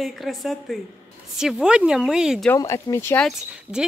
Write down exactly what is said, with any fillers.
красоты. Сегодня мы идем отмечать день